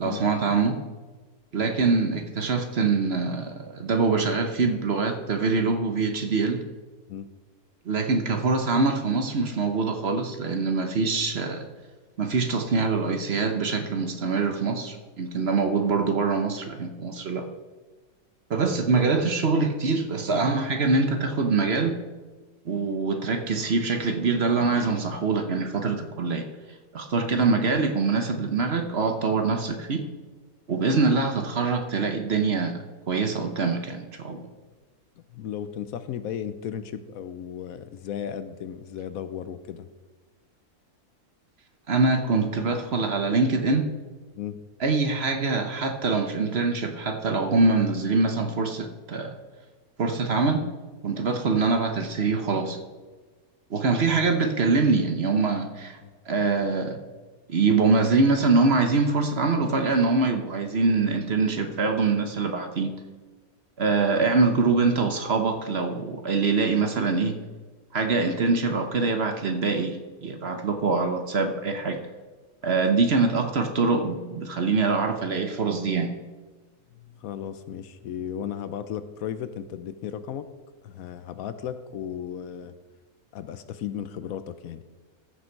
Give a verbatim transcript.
لو سمعت عنه. لكن اكتشفت ان آه، ده ببقى شغال فيه بلغات فيريلوج وفي اتش دي ال. مم. لكن كفرص عمل في مصر مش موجودة خالص، لأن مفيش آه، مفيش تصنيع للأيسيات بشكل مستمر في مصر. يمكن ده موجود برضو بره مصر، لكن في مصر لا. فبس مجالات الشغل كتير، بس أهم حاجة إن أنت تاخد مجال وتركز فيه بشكل كبير. ده اللي أنا عايز أنصحه لك يعني فترة الكلية. اختار كده مجال يكون مناسب لدماغك، اقعد طور نفسك فيه، وبإذن الله هتتخرج تلاقي الدنيا كويسة قدامك يعني إن شاء الله. لو تنصحني بأي انترنشيب أو ازاي أقدم ازاي أدور وكده. أنا كنت بدخل على لينكد إن، مم. أي حاجة حتى لو مش انترنشيب، حتى لو هم منزلين مثلا فرصة فرصة عمل، كنت بدخل إن أنا أبعت السي في خلاص. وكان في حاجات بتكلمني يعني هم آه يبقوا منزلين مثلا إن هم عايزين فرصة عمل، وفجأة إن هم يبقوا عايزين انترنشيب فياخدوا من الناس اللي باعتين. آه، اعمل جروب انت واصحابك، لو اللي يلاقي مثلا ايه حاجة انترنشيب او كده يبعت للباقي، يبعت لكم على الواتساب اي حاجة. آه، دي كانت اكتر طرق بتخليني اعرف الاقي الفرص دي يعني. خلاص ماشي، وأنا هبعت لك برايفت. أنت اديتني رقمك، ه- هبعت لك وأبقى أستفيد من خبراتك يعني.